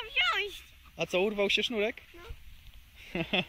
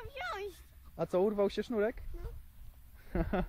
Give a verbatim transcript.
wziąć. A co, urwał się sznurek? No.